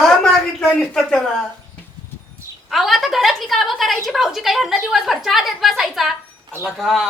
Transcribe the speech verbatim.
हा मागितला निसतं त्याला. अहो आता घरातली कामं करायची, भाऊजी काही ह्यांना दिवसभर चहा देत बसायचा. अल्ला का